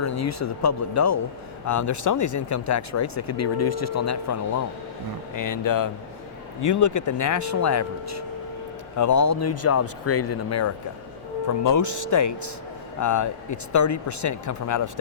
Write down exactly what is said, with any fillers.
and the use of the public dole, um, there's some of these income tax rates that could be reduced just on that front alone. Mm. And uh, you look at the national average of all new jobs created in America. For most states, uh, it's thirty percent come from out of state.